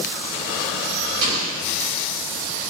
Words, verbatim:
(no speech)